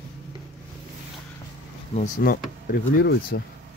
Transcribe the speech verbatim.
У нас она регулируется